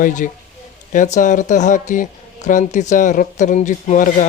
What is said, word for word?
पाहिजे. याचा अर्थ हा की क्रांतीचा रक्तरंजित मार्ग